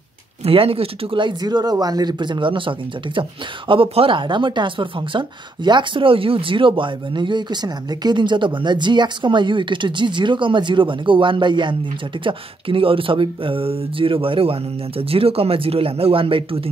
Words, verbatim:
यान equals to to को लागि जीरो र वन ले रिप्रेजेन्ट गर्न सकिन्छ ठीक छ। अब फर हार्डामर ट्रान्सफर फंक्सन x र u जीरो भयो भने यो इक्वेसन हामीले के दिन्छ त भन्दा gx, u equals to g zero, zero भनेको वन बाइ n दिन्छ ठीक छ, किनकि अरु सबै जीरो भएर वन हुन जान्छ। जीरो, जीरो ले हामीलाई वन बाइ टू दिन्छ।